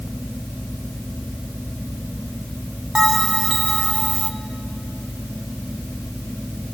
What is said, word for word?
(no speech)